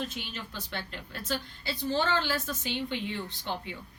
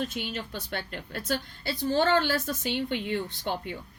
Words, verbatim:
a change of perspective. It's a it's more or less the same for you, Scorpio.